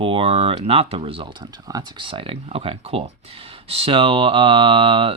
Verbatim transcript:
for not the resultant. Oh, that's exciting. Okay, cool. So uh,